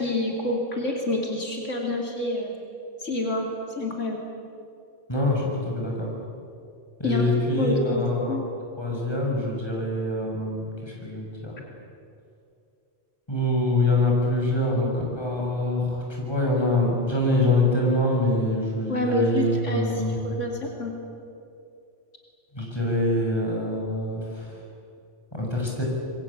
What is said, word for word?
qui est complexe, mais qui est super bien fait. euh, C'est voilà, c'est incroyable. Non, je suis tout à fait d'accord. Et un Et film puis, aussi. euh, troisième, je dirais, euh, qu'est-ce que je vais dire? Ouh, il y en a plusieurs, donc à part, tu vois, il y en a, j'en ai, j'en ai tellement, mais je Ouais, mais juste dirais, un, s'il faut choisir un. je dirais, euh, Interstellar.